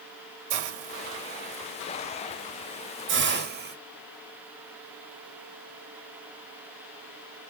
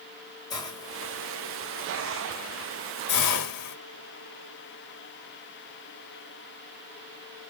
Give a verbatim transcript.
(no speech)